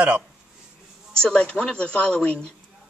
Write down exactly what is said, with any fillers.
Setup. Select one of the following.